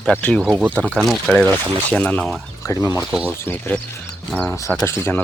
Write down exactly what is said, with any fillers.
ಫ್ಯಾಕ್ಟ್ರಿಗೆ ಹೋಗೋ ತನಕನೂ ಕಳೆಗಳ ಸಮಸ್ಯೆಯನ್ನು ನಾವು ಕಡಿಮೆ ಮಾಡ್ಕೋಬೋದು ಸ್ನೇಹಿತರೆ. ಸಾಕಷ್ಟು ಜನ